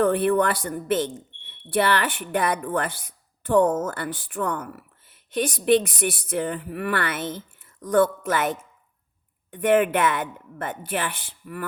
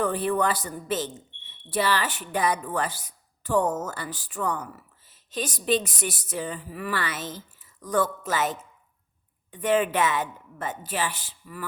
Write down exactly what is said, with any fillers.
He wasn't big. Josh's dad was tall and strong. His big sister, Mai, looked like their dad, but Josh's mom